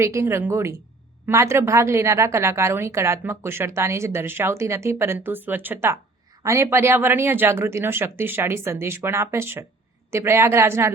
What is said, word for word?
Breaking rangoli માત્ર ભાગ લેનારા કલાકારોની કળાત્મક કુશળતાને જ દર્શાવતી નથી, પરંતુ સ્વચ્છતા અને પર્યાવરણીય જાગૃતિનો શક્તિશાળી સંદેશ પણ આપે છે. તે પ્રયાગરાજના